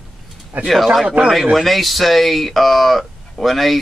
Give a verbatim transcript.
That's yeah, like when they when they say uh, when they